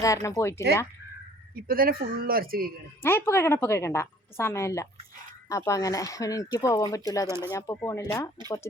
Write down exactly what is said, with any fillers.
കാരണം പോയിട്ടില്ല. ഇപ്പൊ തന്നെ ഫുള്ള് അരച്ച് കഴിക്കണം. ഞാൻ ഇപ്പൊ കഴിക്കണം, ഇപ്പൊ കഴിക്കണ്ട, സമയമില്ല. അപ്പൊ അങ്ങനെ എനിക്ക് പോകാൻ പറ്റില്ല, അതുകൊണ്ട് ഞാൻ ഇപ്പൊ പോണില്ല. കുറച്ച്